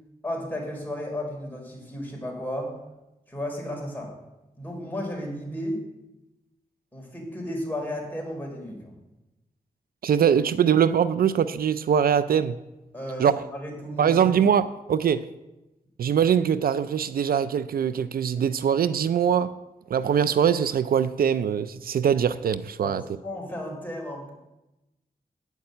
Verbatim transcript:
oh, t'étais à quelle soirée, hop, il nous identifie ou je sais pas quoi. Tu vois, c'est grâce à ça. Donc, moi, j'avais l'idée, on fait que des soirées à thème en boîte de nuit. Tu vois. C'est- Tu peux développer un peu plus quand tu dis soirée à thème. Euh, Genre, soirée tout le par exemple, monde. dis-moi, ok, j'imagine que tu as réfléchi déjà à quelques, quelques idées de soirée. Dis-moi, la première soirée, ce serait quoi le thème? euh, c'est- C'est-à-dire thème, soirée à thème. Soit on fait un thème,